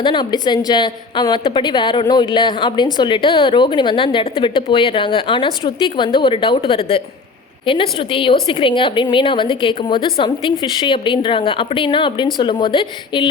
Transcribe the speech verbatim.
தான் நான் அப்படி செஞ்சேன், மற்றபடி வேற ஒன்றும் இல்லை அப்படின்னு சொல்லிட்டு ரோகிணி வந்து அந்த இடத்த விட்டு போயிடுறாங்க. ஆனால் ஸ்ருதிக்கு வந்து ஒரு டவுட் வருது. என்ன ஸ்ருதி யோசிக்கிறீங்க அப்படின்னு மீனா வந்து கேட்கும்போது சம்திங் ஃபிஷ்ஷி அப்படின்றாங்க. அப்படின்னா அப்படின்னு சொல்லும்போது இல்லை